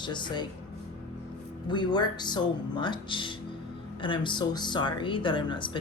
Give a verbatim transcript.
Just like, we work so much, and I'm so sorry that I'm not spending